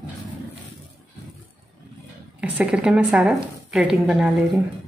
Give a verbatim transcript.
ऐसे करके मैं सारा प्लेटिंग बना ले रही हूँ।